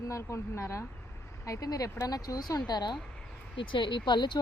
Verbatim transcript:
అనుకుంటున్నారా? అయితే మీరు ఎప్పుడైనా చూసి ఉంటారా? ఈ చె ఈ పళ్ళు చూ